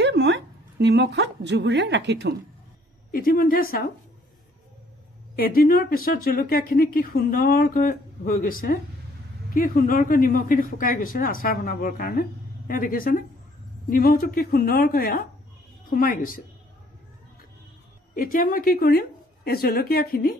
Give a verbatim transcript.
মই নিমখত জুবুৰিয়াই ৰাখি থম। ইতিমধ্যে চাও এদিনৰ পিছত জলকীয়াখিনি কি সুন্দৰকৈ হৈ গৈছে, কি সুন্দৰকৈ নিমখখিনি শুকাই গৈছে আচাৰ বনাবৰ কাৰণে। এয়া দেখিছেনে নিমখটো কি সুন্দৰকৈ সোমাই গৈছে। এতিয়া মই কি কৰিম, এই জলকীয়াখিনি